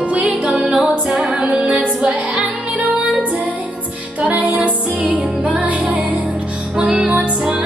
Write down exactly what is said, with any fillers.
We got no time, and that's why I need a one dance. Got a Hennessy in my hand. One more time.